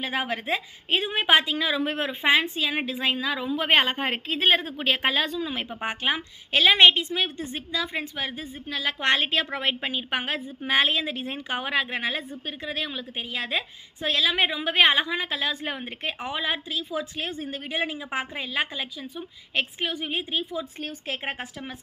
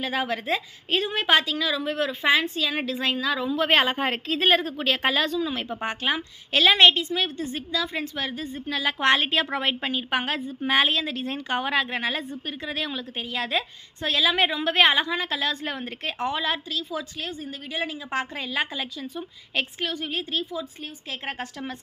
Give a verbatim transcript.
தான் வருது. இதுவுமே பார்த்தீங்கன்னா ரொம்பவே ஒரு ஃபேன்சியான டிசைன் தான், ரொம்பவே அழகாக இருக்குது. இதில் இருக்கக்கூடிய கலர்ஸும் நம்ம இப்போ பார்க்கலாம். எல்லா நைட்டிஸுமே வித் ஜிப் தான் ஃப்ரெண்ட்ஸ் வருது. ஜிப் நல்லா குவாலிட்டியாக ப்ரொவைட் பண்ணியிருப்பாங்க. ஜிப் மேலேயே அந்த டிசைன் கவர் ஆகுறனால ஜிப் இருக்கிறதே உங்களுக்கு தெரியாது. ஸோ எல்லாமே ரொம்பவே அழகான கலர்ஸில் வந்திருக்கு. All R three fourth sleeves. இந்த வீடியோவில் நீங்கள் பார்க்குற எல்லா கலெக்ஷன்ஸும் எக்ஸ்க்ளூசிவ்லி த்ரீ ஃபோர்த் ஸ்லீவ்ஸ் கேட்குற கஸ்டமர்ஸ்